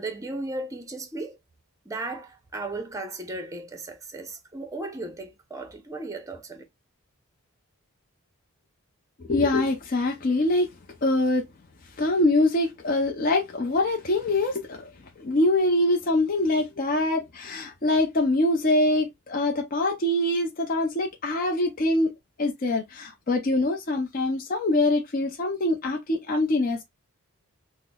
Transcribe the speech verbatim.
the new year teaches me, that I will consider it a success. Wh- What do you think about it? What are your thoughts on it? Yeah, exactly. Like uh, the music, uh, like what I think is uh, New Year Eve is something like that. Like the music, uh, the parties, the dance, like everything is there. But you know, sometimes somewhere it feels something empty, emptiness